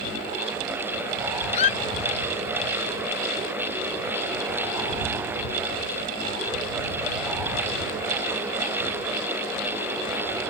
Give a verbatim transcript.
(no speech)